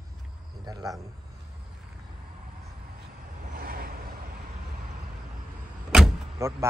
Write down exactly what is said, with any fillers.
ด้านหลังรถบัส